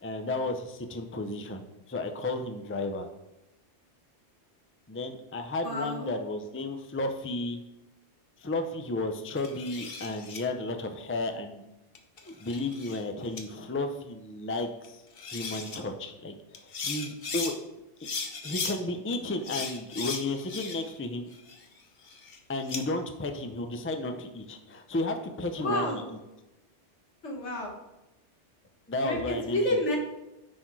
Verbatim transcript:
and that was his sitting position. So I called him driver. Then I had wow. one that was named Fluffy. Fluffy, he was chubby and he had a lot of hair, and believe me when I tell you, Fluffy likes human touch. Like he, he can be eating, and when you're sitting next to him and you don't pet him, he'll decide not to eat. So you have to pet him wow. while he eats. Wow. That was it's really meant